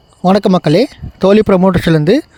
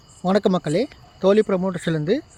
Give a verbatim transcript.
வணக்க மக்களே, தோழி ப்ரமோட்டர்ஸ்லேருந்து